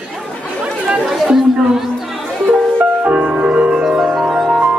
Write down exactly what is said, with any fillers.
Uno.